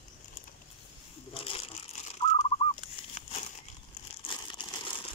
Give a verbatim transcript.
Biraz